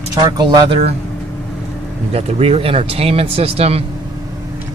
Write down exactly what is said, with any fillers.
charcoal leather. You've got the rear entertainment system.